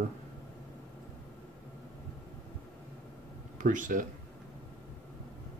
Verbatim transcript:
preset.